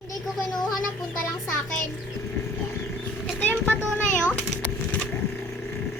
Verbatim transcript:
Hindi ko kinuha, napunta lang sa akin. Ito yung patunay, oh.